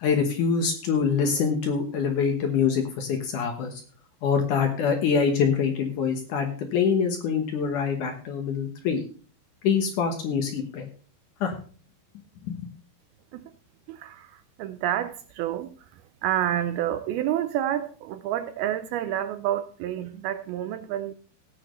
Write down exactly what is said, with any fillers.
I refuse to listen to elevator music for six hours or that uh, A I generated voice that the plane is going to arrive at Terminal three. Please fasten your seatbelt. Huh. That's true. And uh, you know, Chad, what else I love about plane? That moment when